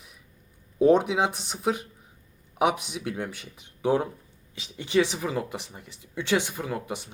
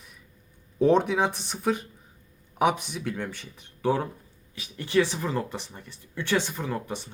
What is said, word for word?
Ordinatı sıfır, apsisi bilmem bir şeydir. Doğru mu? İşte ikiye sıfır noktasına kesti. üçe sıfır noktasına